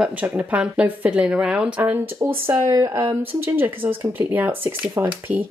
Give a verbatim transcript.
and chuck in a pan, no fiddling around. And also um, some ginger because I was completely out, sixty-five p.